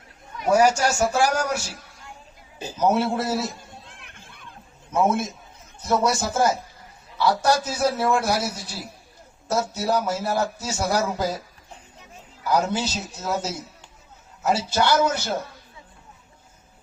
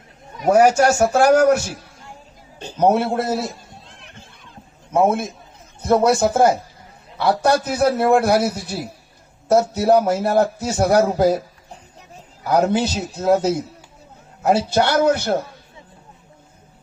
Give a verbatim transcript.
वयाच्या सतराव्या वर्षी माऊली कुठे गेली? माऊली तिचं वय सतरा आहे. आता ती जर निवड झाली तिची तर तिला महिन्याला तीस हजार रुपये आर्मी तिला देईल आणि चार वर्ष